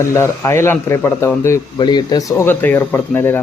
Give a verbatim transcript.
அயலான் திரைப்படத்தை வந்து வெளியிட்டு சோகத்தை ஏற்படுத்தின நிலையில்